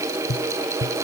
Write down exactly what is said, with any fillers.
(no speech)